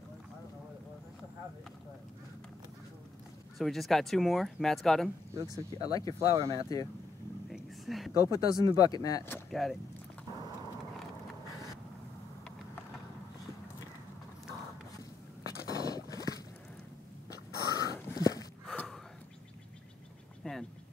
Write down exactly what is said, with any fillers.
So we just got two more. Matt's got them. You look so cute. I like your flower, Matthew. Thanks. Go put those in the bucket, Matt. Got it. Man,